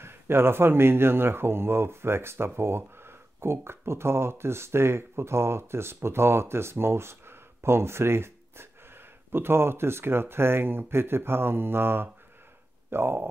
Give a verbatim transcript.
i alla fall min generation var uppväxta på kokt potatis, stekt potatis, potatismos, pommes frites, potatisgratäng, pyttipanna, ja,